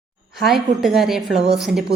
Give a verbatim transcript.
hi കൂട്ടുകാരെ, ഫ്ലവേഴ്സിൻ്റെ